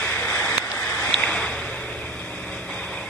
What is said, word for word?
(no speech)